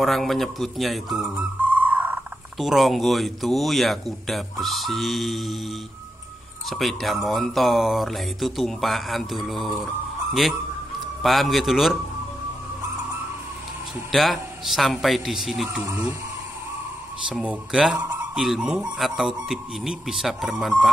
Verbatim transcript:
orang menyebutnya itu turonggo itu ya kuda besi, sepeda motor, lah itu tumpaan dulur. Nggih, paham nggih dulur? Sudah, sampai di sini dulu. Semoga ilmu atau tip ini bisa bermanfaat.